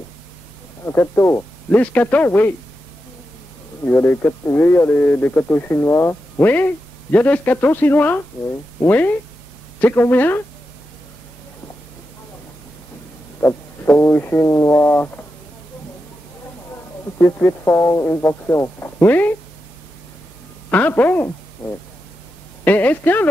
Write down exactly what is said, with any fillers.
Un kato. Les scatos, oui. Il y a des, cat... oui, il y a des, des katos chinois. Oui, il y a des scatos chinois. Oui. Oui. C'est combien? Katos chinois. dix-huit francs une portion. Oui. Ah bon? Oui. Et est-ce qu'il y a